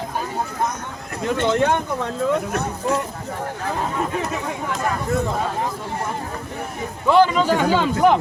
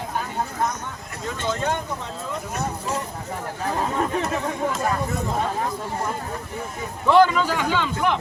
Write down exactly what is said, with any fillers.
Goyang komando. Go, no, no, no,